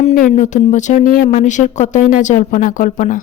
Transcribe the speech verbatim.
সামনে নতুন বছর নিয়ে মানুষের কতই না জল্পনা কল্পনা।